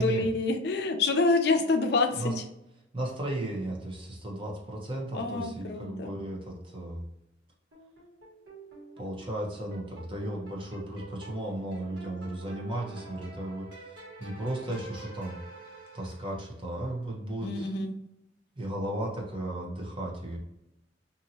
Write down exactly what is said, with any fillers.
линии. Что такое сто Нас двадцать? настроение, то есть сто двадцать процентов, то есть А, и как круто. бы этот, э, получается, ну так дает большой плюс. Почему я много людям говорю, занимайтесь, говорю, как бы не просто еще что там таскать что-то, а как бы будет Мгм. и голова такая отдыхать, и